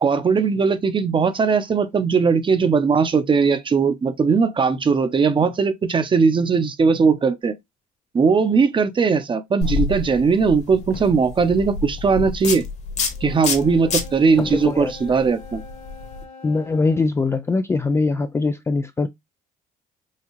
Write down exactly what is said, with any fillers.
Corporate भी गलत है, क्योंकि बहुत सारे ऐसे मतलब जो लड़के जो बदमाश होते हैं या चोर मतलब ना कामचोर होते हैं, या बहुत सारे कुछ ऐसे रीजन है जिसकी वजह से वो करते हैं, वो भी करते हैं ऐसा। पर जिनका जेन्युइन है उनको कम से कम मौका देने का कुछ तो आना चाहिए कि हाँ वो भी मतलब करे इन चीजों पर सुधारे अपना। मैं वही चीज बोल रहा था ना कि हमें यहाँ पे जो इसका निष्कर्ष